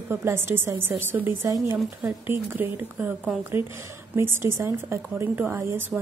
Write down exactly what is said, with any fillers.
plasticizer. So design M thirty grade uh, concrete mix design according to I S